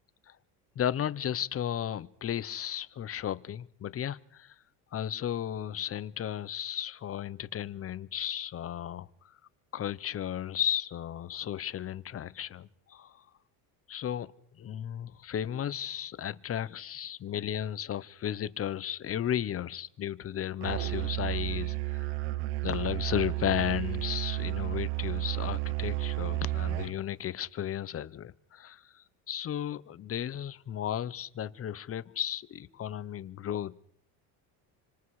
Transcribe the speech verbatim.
They are not just a place for shopping, but yeah, also centers for entertainments, uh, cultures, uh, social interaction. So, mm, famous attracts millions of visitors every year due to their massive size, the luxury brands, innovative architecture, and the unique experience as well. So, these malls that reflects economic growth